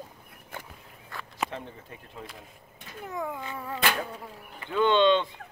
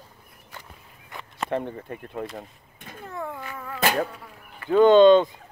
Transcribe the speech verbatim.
It's time to go take your toys in. Yep. Jules!